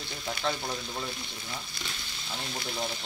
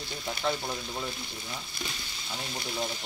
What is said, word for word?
தக்காளி பழம் ரெண்டு பழம் வெட்டி வச்சுருக்கேன், அதையும் போட்டு இதில் வதக்கலாம்.